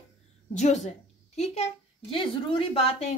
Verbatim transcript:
जुज़ है। ठीक है, ये ज़रूरी बातें